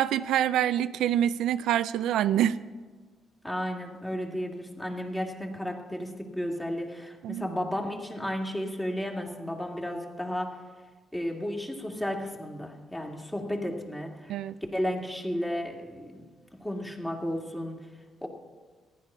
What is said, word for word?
Misafirperverlik kelimesinin karşılığı anne. Aynen öyle diyebilirsin. Annem gerçekten karakteristik bir özelliği. Mesela babam için aynı şeyi söyleyemezsin. Babam birazcık daha e, bu işin sosyal kısmında. Yani sohbet etme, Evet. gelen kişiyle konuşmak olsun. O